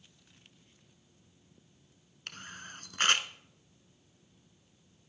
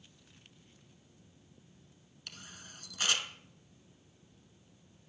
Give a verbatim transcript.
(no speech)